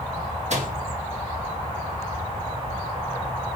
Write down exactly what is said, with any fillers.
(no speech)